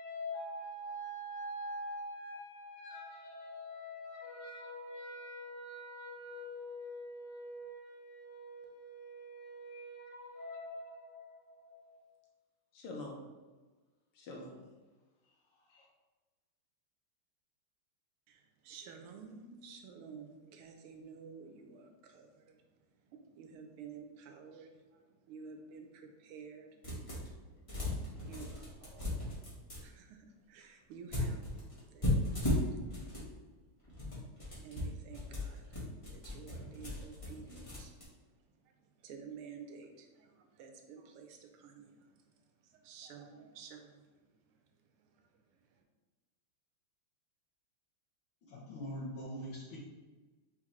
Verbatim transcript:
Shalom, shalom. Shalom, shalom. Kathy, know you are covered. You have been empowered. You have been prepared. You are all. You have things. And we thank God that you are being obedient to the mandate that's been placed upon you. Shalom, shalom. Let the Lord boldly speak.